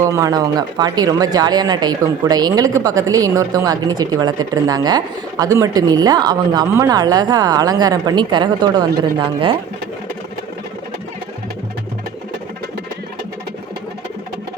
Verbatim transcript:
கோபமானவங்க. பாட்டி ரொம்ப ஜாலியான டைப்பும் கூட. எங்களுக்கு பக்கத்துலேயே இன்னொருத்தவங்க அக்னி சட்டி வளர்த்துட்டு இருந்தாங்க. அது மட்டும் இல்லை, அவங்க அம்மனை அழகாக அலங்காரம் பண்ணி கரகத்தோடு வந்திருந்தாங்க.